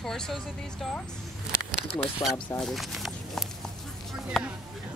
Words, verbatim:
Torsos of these dogs? More slab-sided.